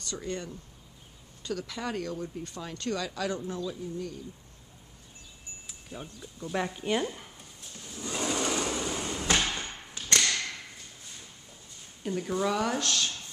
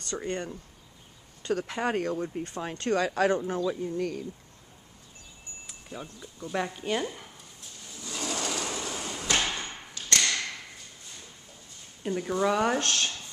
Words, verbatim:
in to the patio would be fine too. I, I don't know what you need. Okay, I'll go back in. In the garage,